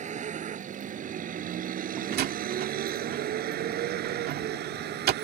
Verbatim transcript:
(no speech)